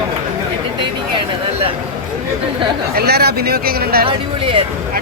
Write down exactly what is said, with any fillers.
എല്ലാരും അഭിനയൊക്കെ എങ്ങനെ ഉണ്ടായിരുന്നു? അടിപൊളിയായിരുന്നു.